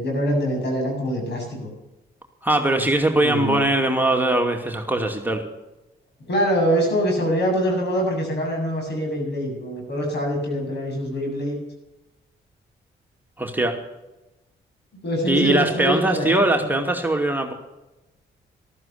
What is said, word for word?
Ya no eran de metal, eran como de plástico. Ah, pero sí que se podían poner de moda otra vez esas cosas y tal. Claro, es como que se volvía a poner de moda porque sacaron la nueva serie Beyblade, donde todos los chavales quieren tener ahí sus Beyblades. Hostia. Entonces Y, ahí se y les las ocurrió peonzas, tío, las peonzas se volvieron a... po-